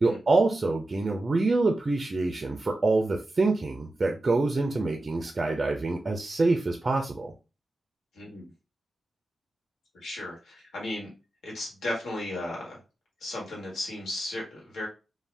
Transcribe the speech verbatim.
You'll also gain a real appreciation for all the thinking that goes into making skydiving as safe as possible. Mm, for sure. I mean, it's definitely uh, something that seems ser- very